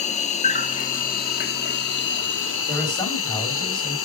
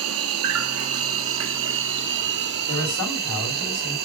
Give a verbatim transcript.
There are some houses in